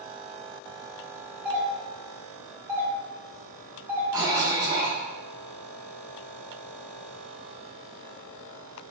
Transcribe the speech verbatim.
(no speech)